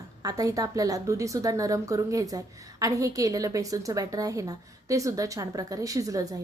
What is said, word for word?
आता इथं आपल्याला दुधीसुद्धा नरम करून घ्यायचं आहे आणि हे केलेलं बेसनचं बॅटर आहे ना ते सुद्धा छान प्रकारे शिजलं जाईल.